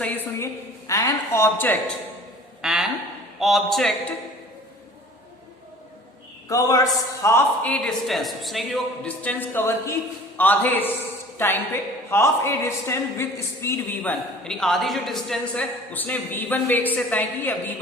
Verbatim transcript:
सही सुनिए, an object an object covers half A distance, उसने जो डिस्टेंस कवर की आधे टाइम पे, half A distance with speed we one, यानी आधी जो डिस्टेंस है उसने वी वन वेग से तय की या वी